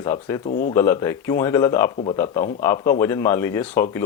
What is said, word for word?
हिसाब से तो वो गलत है। क्यों है गलत आपको बताता हूँ। आपका वजन मान लीजिए सौ किलो